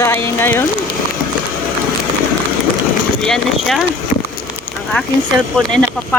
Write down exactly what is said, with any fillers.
Kaya ngayon, yan na siya. Ang aking cellphone ay napapa